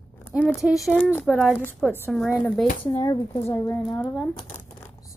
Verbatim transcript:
imitations, but I just put some random baits in there because I ran out of them.